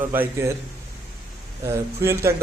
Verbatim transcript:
বাইকের fuel tank